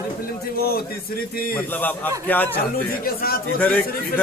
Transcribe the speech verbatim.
Film थी वो तीसरी थी। मतलब आप आप क्या चाहते हैं? इधर एक